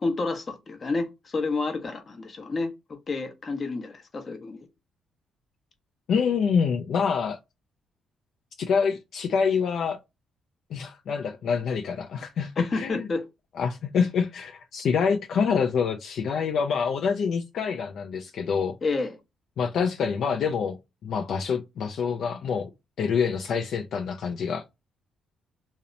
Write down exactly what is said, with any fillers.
コントラストっていうかね、それもあるからなんでしょうね。余計感じるんじゃないですか、そういうふうに。うーん、まあ、違い、違いは、なんだ、な、何かな。あ違い、カナダとの違いは、まあ、同じ西海岸なんですけど、ええ、まあ、確かに、まあ、でも、まあ、場所、場所が、もう、エルエー の最先端な感じが